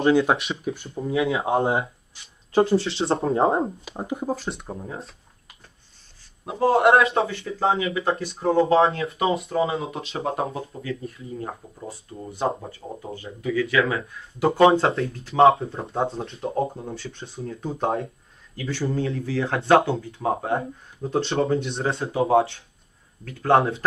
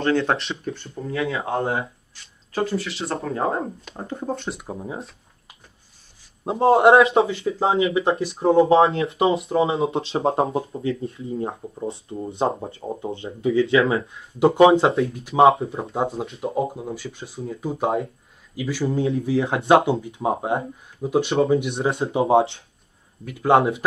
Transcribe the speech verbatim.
Może nie tak szybkie przypomnienie, ale czy o czymś jeszcze zapomniałem? Ale to chyba wszystko, no nie? No bo reszta wyświetlania, jakby takie scrollowanie w tą stronę, no to trzeba tam w odpowiednich liniach po prostu zadbać o to, że jak dojedziemy do końca tej bitmapy, prawda, to znaczy to okno nam się przesunie tutaj i byśmy mieli wyjechać za tą bitmapę, no to trzeba będzie zresetować bitplany w